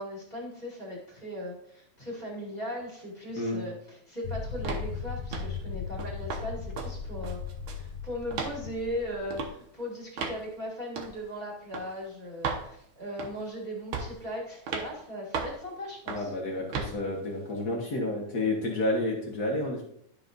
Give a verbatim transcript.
En Espagne, tu sais, ça va être très, heu, très familial. C'est plus, heu, Mmh. c'est pas trop de la découverte parce que je connais pas mal l'Espagne. C'est plus pour, heu, pour me poser, heu, pour discuter avec ma famille devant la plage, heu heu, manger des bons petits plats et cetera. Ça ça va être sympa, je Ah pense. bah, des vacances, heu, des vacances bien chill, ouais. Tu es tu es déjà allé tu es déjà allé en Espagne?